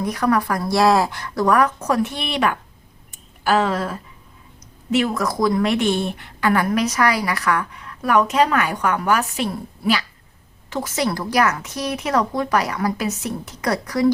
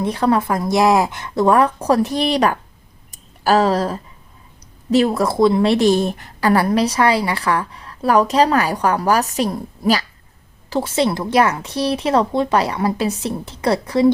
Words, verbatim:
ที่เข้ามาฟังแย่หรือว่าคนที่แบบเอ่อดีลกับคุณไม่ดีอันนั้นไม่ใช่นะคะเราแค่หมายความว่าสิ่งเนี่ยทุกสิ่งทุกอย่างที่ที่เราพูดไปอ่ะมันเป็นสิ่งที่เกิดขึ้น